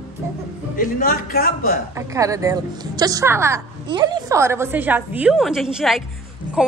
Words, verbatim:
Ele não acaba. A cara dela. Deixa eu te falar. E ali fora, você já viu onde a gente vai...